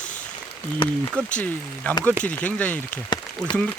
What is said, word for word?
이 껍질, 나무 껍질이 굉장히 이렇게 울퉁불퉁